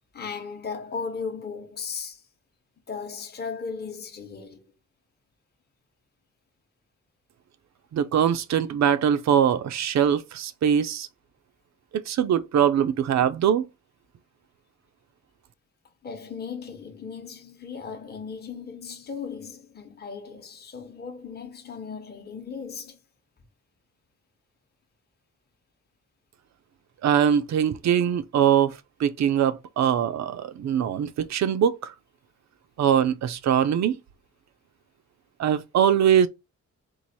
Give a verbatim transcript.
And the audiobooks, the struggle is real. The constant battle for shelf space. It's a good problem to have, though. Definitely, it means we are engaging with stories and ideas. So, what next on your reading list? I'm thinking of picking up a non fiction book on astronomy. I've always